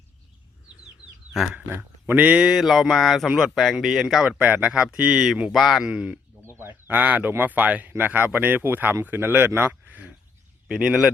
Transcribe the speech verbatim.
อ่ะนะวันนี้เรามาสำรวจแปลง ดี เอ็น เก้าแปดแปด นะครับที่หมู่บ้านดงมะไฟอ่าดงมะไฟนะครับวันนี้ผู้ทำคือนันเลิศเนาะปีนี้นันเลิศ